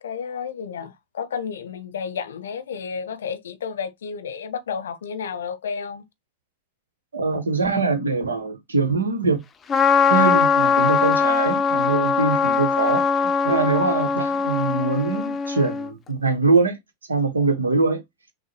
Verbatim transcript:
Cái, a, gì nhỉ? Có kinh nghiệm mình dày dặn thế thì có thể chỉ tôi vài chiêu để bắt đầu học như thế nào là ô kê hông? Ờ, thực ra là để bảo kiếm việc thêm mà kiếm được con trái bằng lương kinh thì hơi khó. Nên là nếu mà bạn, ừm, muốn chuyển ngành luôn ấy, sang một công việc mới luôn ấy,